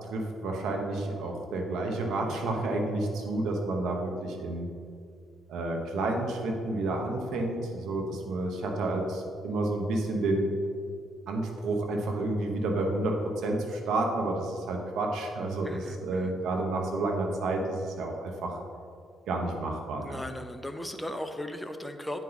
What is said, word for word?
trifft wahrscheinlich auch der gleiche Ratschlag eigentlich zu, dass man da wirklich in äh, kleinen Schritten wieder anfängt. So, dass man, ich hatte halt immer so ein bisschen den Anspruch, einfach irgendwie wieder bei hundert Prozent zu starten, aber das ist halt Quatsch. Also das, äh, gerade nach so langer Zeit ist es ja auch einfach gar nicht machbar. Nein, nein, nein, da musst du dann auch wirklich auf deinen Körper